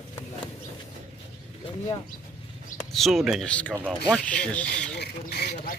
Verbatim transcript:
そうですから、わっしです。